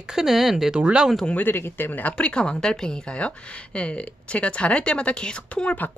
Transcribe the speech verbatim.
크는 네, 놀라운 동물들이기 때문에 아프리카 왕달팽이가요. 예, 제가 자랄 때마다 계속 통을 받고